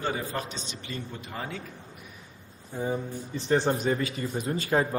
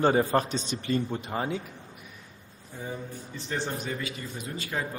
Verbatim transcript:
der Fachdisziplin Botanik, ist deshalb eine sehr wichtige Persönlichkeit.